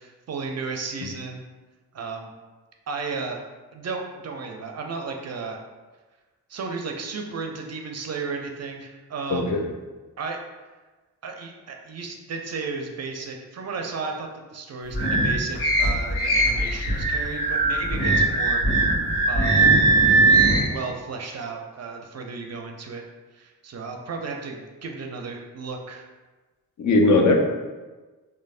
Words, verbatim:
fully into a season. Um, I uh, don't don't worry about it. I'm not like uh, someone who's like super into Demon Slayer or anything. Um, Okay. I, I you did say it was basic. From what I saw, I thought that the story is kind of basic. Uh, the animation was carried, but maybe it gets more um, well fleshed out uh, the further you go into it. So I'll probably have to give it another look. Yeah, no, that